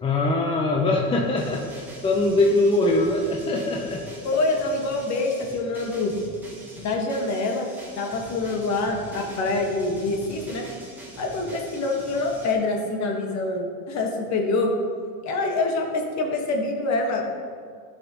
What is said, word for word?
Ah, pra não dizer que não morreu, né? Foi, eu tava igual besta filmando da janela, tava filmando lá a praia de Recife, né? Aí quando eu não tinha uma pedra assim na visão superior, ela, eu já tinha percebido ela